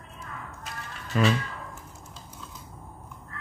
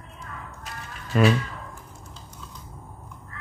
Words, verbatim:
Hmm.